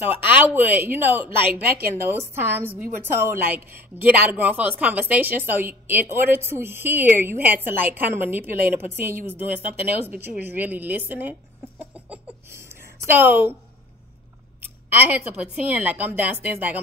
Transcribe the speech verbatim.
So I would, you know, like back in those times, we were told, like, get out of grown folks' conversation. So you, in order to hear, you had to, like, kind of manipulate and pretend you was doing something else, but you was really listening. So I had to pretend like I'm downstairs, like I'm